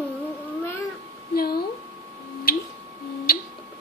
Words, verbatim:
Má. No.